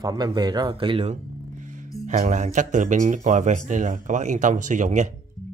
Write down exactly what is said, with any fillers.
Phẩm em về rất là kỹ lưỡng, hàng là hàng chắc từ bên nước ngoài về nên là các bác yên tâm sử dụng nha.